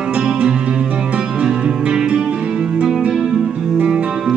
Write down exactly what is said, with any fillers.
(no speech)